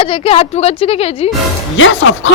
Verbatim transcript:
Yes, of course.